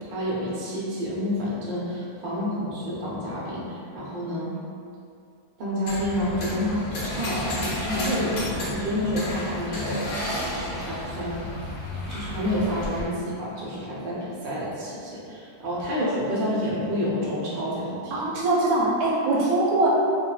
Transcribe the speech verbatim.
他有一期节目，反正访问孔雀当嘉宾，然后呢，当嘉宾，然后就跟他合唱，唱粤语，就是那时候看他那个，还算，就是还没有发专辑吧，就是还在比赛的期间。然后他有首歌叫《言不由衷》，超级好听。哦，知道知道，哎，我听过。